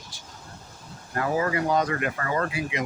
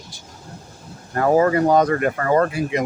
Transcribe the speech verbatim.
Now, Oregon laws are different. Oregon can